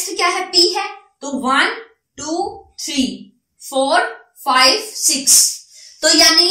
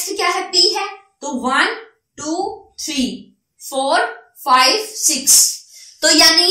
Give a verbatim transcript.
next क्या है, P है, तो one two three four five six, तो यानी